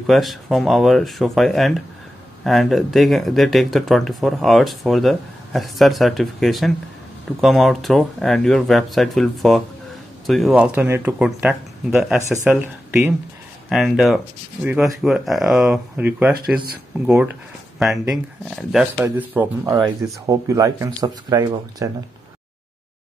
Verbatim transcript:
request from our Shopify end, and they they take the twenty-four hours for the S S L certification to come out through, and your website will work. So you also need to contact the S S L team, and uh, because your uh, request is got pending, that's why this problem arises. Hope you like and subscribe our channel.